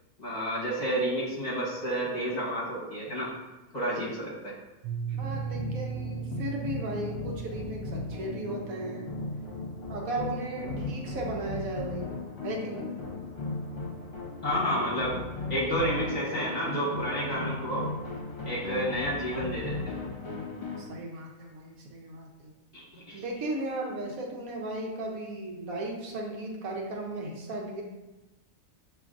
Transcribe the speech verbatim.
अ, जैसे रीमिक्स में बस तेज आवाज होती है है ना, थोड़ा अजीब सा लगता है। हाँ लेकिन फिर भी भाई कुछ रीमिक्स अच्छे भी होते हैं, अगर उन्हें ठीक से बनाया जाए भाई, है कि नहीं। हाँ हाँ, मतलब एक दो रिमिक्स ऐसे हैं ना जो पुराने गानों को एक नया जीवन दे देते हैं। सही बात है भाई, सही बात है। लेकिन यार वैसे तूने भाई कभी लाइव संगीत कार्यक्रम में हिस्सा लिया?